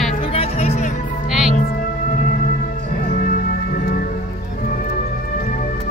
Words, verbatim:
Congratulations. Thanks.